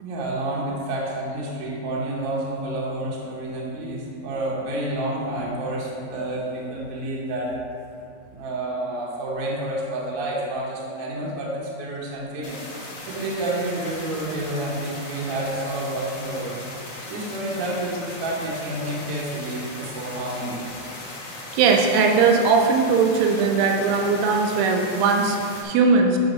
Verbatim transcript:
Yeah, along with facts and history, Borneo is also full of old stories and beliefs. For a very long time, forest uh, people believed that uh, for rainforest was alive, not just with animals but with spirits and feelings. They believed every individual hill and tree had a soul worth stories. These stories help people respect nature and think carefully before harming it. Yes, elders often told children that orangutans were once humans